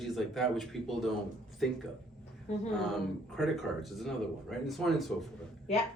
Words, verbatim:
like that, which people don't think of. Mm-hmm. Um, credit cards is another one, right? And so on and so forth. Yeah.